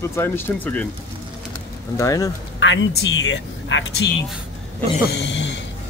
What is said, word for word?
Wird sein, nicht hinzugehen. Und deine? Anti-aktiv.